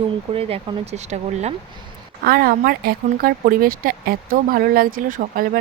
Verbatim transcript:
Zoom করে দেখানোর চেষ্টা করলাম। আর আমার এখনকার পরিবেশটা এত ভালো লাগছিল, সকালবেলা